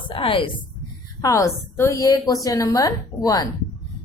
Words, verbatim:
House. तो ये question number one.